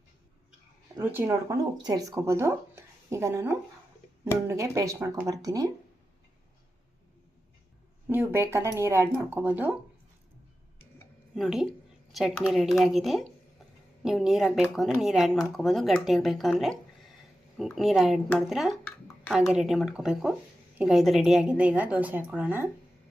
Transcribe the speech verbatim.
ರುಚಿ ನೋಡಿಕೊಂಡು ಉಪ್ಪು ಸೇರಿಸ್ಕೋಬೋದು. ಈಗ ನಾನು ನುಣ್ಣಗೆ ಪೇಸ್ಟ್ ಮಾಡ್ಕೊಬರ್ತೀನಿ. ನೀವು ಬೇಕಂದರೆ ನೀರು ಆ್ಯಡ್ ಮಾಡ್ಕೋಬೋದು. ನೋಡಿ ಚಟ್ನಿ ರೆಡಿಯಾಗಿದೆ. ನೀವು ನೀರಾಗಬೇಕು ಅಂದರೆ ನೀರು ಆ್ಯಡ್ ಮಾಡ್ಕೋಬೋದು. ಗಟ್ಟಿಯಾಗಬೇಕು ಅಂದರೆ ನೀರು ಆ್ಯಡ್ ಮಾಡ್ತೀರಾ, ಹಾಗೆ ರೆಡಿ ಮಾಡ್ಕೋಬೇಕು. ಈಗ ಇದು ರೆಡಿಯಾಗಿದೆ. ಈಗ ದೋಸೆ ಹಾಕ್ಕೊಳ್ಳೋಣ.